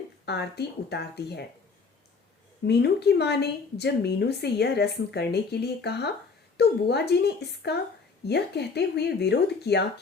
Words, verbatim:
आरती उतारती है। मीनू की माँ ने जब मीनू से यह रस्म करने के लिए कहा तो बुआ जी ने इसका यह कहते हुए विरोध किया